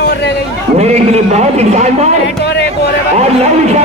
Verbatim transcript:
और रह गई मेरे के लिए बहुत इंसान और